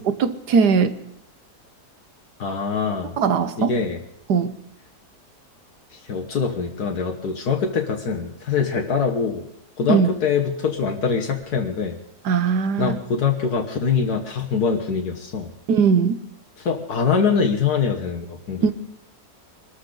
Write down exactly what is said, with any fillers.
어떻게 아, 화가 나왔어? 이게, 어, 이게 어쩌다 보니까 내가 또 중학교 때까지는 사실 잘 따라고 고등학교 응. 때부터 좀 안 따르기 시작했는데 아, 난 고등학교가 분위기가 다 공부하는 분위기였어. 응, 그래서 안 하면은 이상한 애가 되는 거야, 공부. 응.